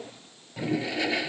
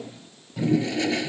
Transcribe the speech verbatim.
(no speech)